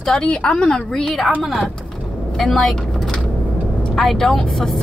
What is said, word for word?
study, I'm gonna read, I'm gonna, and like, I don't fulfill